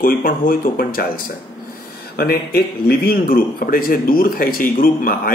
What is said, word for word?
કોઈ પણ હોય તો પણ ચાલશે. અને એક લિવિંગ ગ્રુપ, આપણે જે દૂર થાય છે એ ગ્રુપમાં